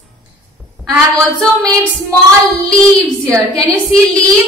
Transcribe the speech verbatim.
I have also made small leaves here. Can you see leaves?